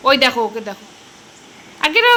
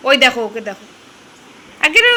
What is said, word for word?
ওই দেখো ওকে দেখো আগে